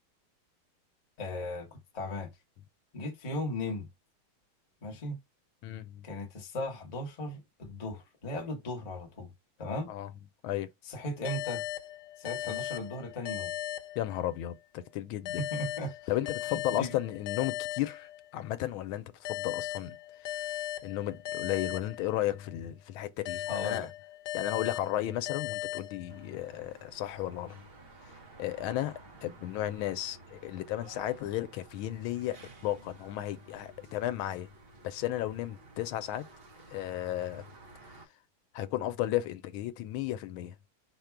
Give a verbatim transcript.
آه كنت تعبان. جيت في يوم نمت. ماشي. امم. كانت الساعة حداشر الظهر، لا قبل الظهر على طول. تمام. اه. ايوه. صحيت امتى؟ صحيت حداشر الظهر تاني يوم. يا نهار ابيض، ده كتير جدا. طب انت بتفضل اصلا النوم الكتير عامة، ولا انت بتفضل اصلا النوم القليل، ولا انت ايه رأيك في ال- في الحتة دي؟ يعني هقول انا لك. يعني انا اقول لك عن رأيي مثلا وانت تقول لي آه، صح ولا غلط. آه، انا من نوع الناس اللي ثمان ساعات غير كافيين ليا اطلاقا، هما هي... ه- تمام معايا. بس انا لو نمت تسع ساعات آه، هيكون افضل ليا في انتاجيتي مية في المية.